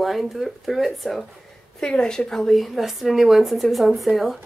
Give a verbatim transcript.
line through it, so figured I should probably invest in a new one since it was on sale.